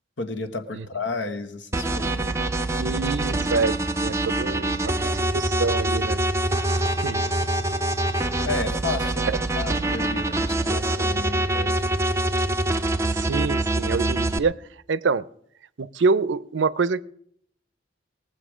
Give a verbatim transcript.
Poderia estar por Uhum. trás, essas coisas. Isso, é, tinha toda um uma construção ali, né. É, fácil, É. a teoria da conspiração no universo. Sim, sim, hoje em dia então, o que eu uma coisa